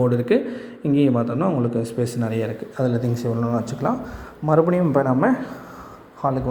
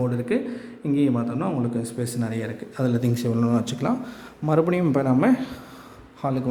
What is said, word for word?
Mode இருக்குது. இங்கேயும் பார்த்தோம்னா உங்களுக்கு ஸ்பேஸ் நிறைய இருக்குது, அதில் திங்ஸ் எவ்வளோ வச்சுக்கலாம். மறுபடியும் இப்போ நம்ம ஹாலுக்கு